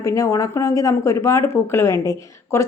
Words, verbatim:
പിന്നെ ഉണക്കണമെങ്കിൽ നമുക്ക് ഒരുപാട് പൂക്കൾ വേണ്ടേ. കുറച്ച്